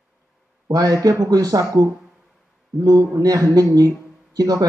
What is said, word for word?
waaye képp kuy sàkku lu neex nit ñi ci nga koy